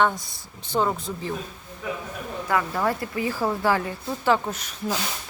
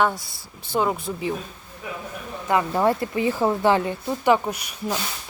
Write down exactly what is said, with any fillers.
А сорок зубів. Так, давайте поїхали далі. Тут також